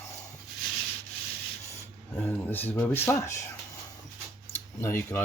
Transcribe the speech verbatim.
And this is where we slash. Now you can